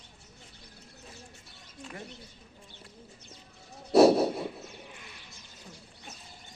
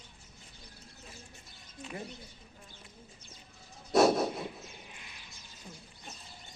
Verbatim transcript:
Good.